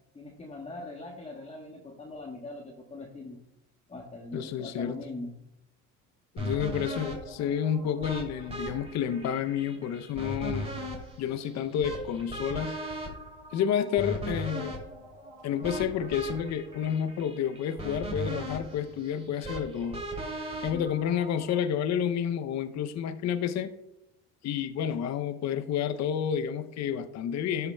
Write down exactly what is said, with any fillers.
Tienes que mandar a arreglar, que la arreglar viene costando la mitad de lo que costó el estilo. Hasta, el, Eso es hasta lo cierto. mismo. Entonces, por eso se ve un poco el, el, digamos que el empape mío, por eso no, yo no soy tanto de consolas. Yo soy más de estar en, en un P C porque siento que uno es más productivo. Puedes jugar, puedes trabajar, puedes estudiar, puedes hacer de todo. Cuando te compras una consola que vale lo mismo o incluso más que una P C, y bueno, vas a poder jugar todo, digamos que bastante bien.